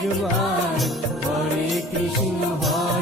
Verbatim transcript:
Hare Krishna, Hare